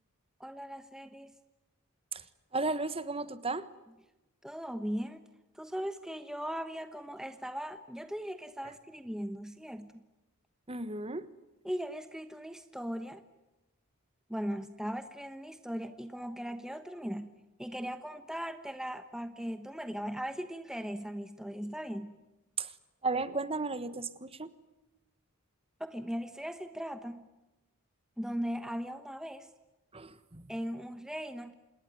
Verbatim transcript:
Hola, Aracelis, Hola Luisa, ¿cómo tú estás? ¿todo bien? Tú sabes que yo había como estaba, yo te dije que estaba escribiendo, ¿cierto? Ujú. Y yo había escrito una historia, bueno, estaba escribiendo una historia y como que la quiero terminar. Y quería contártela para que tú me digas, a ver si te interesa mi historia, ¿está bien? Está bien, cuéntamelo, yo te escucho. Ok, mira, la historia se trata donde había una vez en un reino.